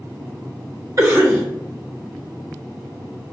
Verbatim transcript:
(no speech)